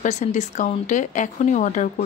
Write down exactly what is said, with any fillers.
Percent ডিসকাউন্টে এখনই order করুন।